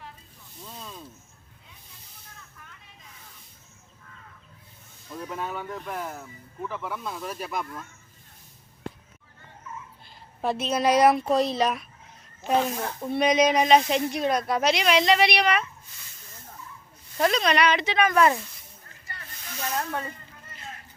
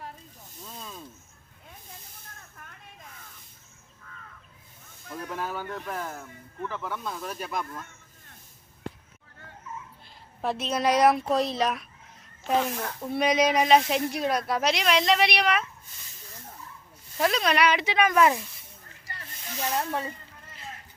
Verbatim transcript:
Okay, இப்போ நாங்கள் வந்து இப்போ கூட்ட போகிறோம். நாங்கள் தொடர்ச்சியா பார்ப்போம். பார்த்தீங்கன்னா இதான் கோயிலா பாருங்க, உண்மையிலேயே நல்லா செஞ்சு கிடக்கா. பெரியம்மா என்ன பெரியம்மா சொல்லுங்க, நான் அடுத்து நான் பாருங்க.